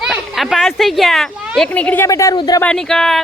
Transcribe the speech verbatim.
આ પાસ થઈ ગયા. એક નીકળી જા બેટા, રુદ્રબા નીકળ.